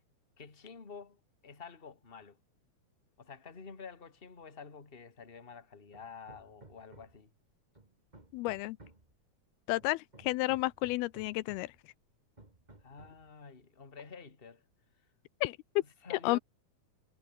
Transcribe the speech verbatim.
Que chimbo es algo malo. O sea, casi siempre algo chimbo es algo que salió de mala calidad o, o algo así. Bueno, total, género masculino tenía que tener. Ay, hombre hater. Salió, Hom-